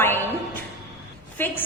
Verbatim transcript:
Point, fix